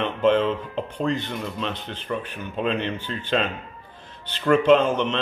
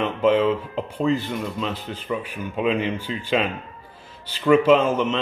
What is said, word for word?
by a, a poison of mass destruction, polonium two ten. Skripal, the man